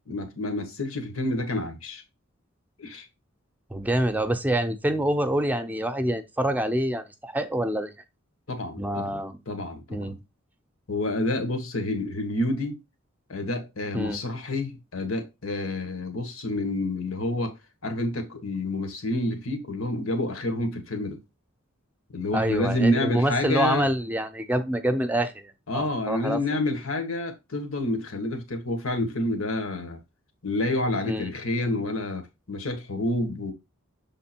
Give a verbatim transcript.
ما ما مثلش في الفيلم ده، كان عايش. طب جامد أوي. بس يعني الفيلم اوفر اول يعني واحد يعني يتفرج عليه يعني يستحق ولا ده يعني طبعا طبعا ما طبعا طبعا. مم. هو اداء، بص، هل- هوليودي، اداء آه، مم. مسرحي، اداء آه، بص، من اللي هو، عارف انت، ك- الممثلين اللي فيه كلهم جابوا اخرهم في الفيلم ده، اللي هو احنا ايوه لازم يعني نعمل الممثل اللي هو حاجه. عمل يعني جاب جاب من الاخر يعني اه، هو احنا لازم خلاص. نعمل حاجه تفضل متخلده في التاريخ. هو فعلا الفيلم ده لا يعلى عليه مم. تاريخيا، ولا مشاهد حروب